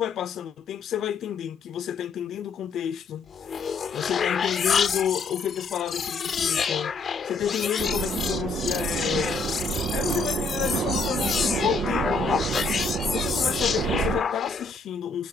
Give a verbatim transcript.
vai passando o tempo, você vai entendendo que você está entendendo o contexto, você está entendendo o que, que as palavras significam, você está entendendo como é que pronuncia é. Aí você vai entendendo absolutamente o tempo. Você começa a ver que você já está assistindo um